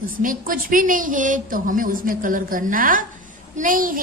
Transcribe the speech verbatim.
उसमें कुछ भी नहीं है तो हमें उसमें कलर करना नहीं है।